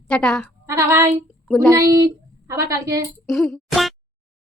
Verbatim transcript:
Tata tata bye, good night, আবার কালকে।